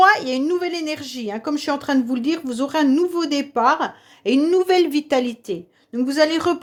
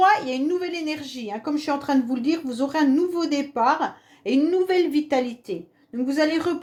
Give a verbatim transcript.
il y a une nouvelle énergie. Hein. Comme je suis en train de vous le dire, vous aurez un nouveau départ et une nouvelle vitalité. Donc, vous allez reprendre